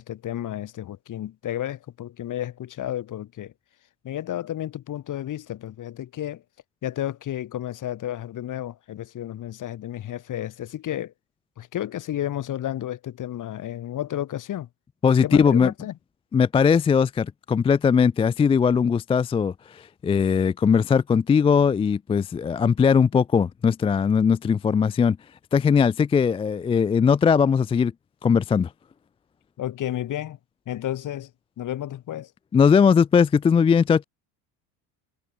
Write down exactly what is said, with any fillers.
este tema, este Joaquín. Te agradezco porque me hayas escuchado y porque me hayas dado también tu punto de vista, pero fíjate que ya tengo que comenzar a trabajar de nuevo. He recibido unos mensajes de mi jefe, este, así que pues creo que seguiremos hablando de este tema en otra ocasión. Positivo, me, me parece, Oscar, completamente. Ha sido igual un gustazo eh, conversar contigo y pues ampliar un poco nuestra, nuestra información. Está genial. Sé que eh, en otra vamos a seguir conversando. Ok, muy bien. Entonces, nos vemos después. Nos vemos después. Que estés muy bien. Chao.